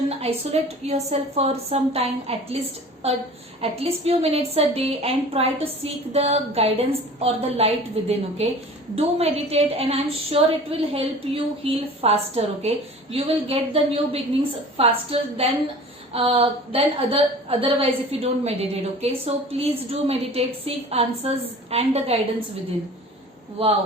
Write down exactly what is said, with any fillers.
Isolate yourself for some time, at least uh, at least few minutes a day, and try to seek the guidance or the light within. Okay, do meditate, and I'm sure it will help you heal faster. Okay, you will get the new beginnings faster than uh, than other otherwise if you don't meditate. Okay, so please do meditate, seek answers and the guidance within. Wow.